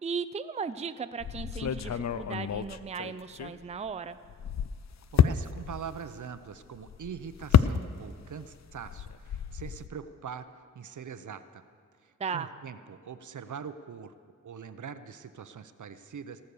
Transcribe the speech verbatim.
E tem uma dica para quem sente dificuldade em nomear emoções na hora? Começa com palavras amplas como irritação ou cansaço, sem se preocupar em ser exata. Tá. Com o tempo, observar o corpo ou lembrar de situações parecidas